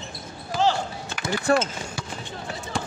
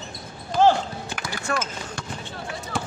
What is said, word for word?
Hecho.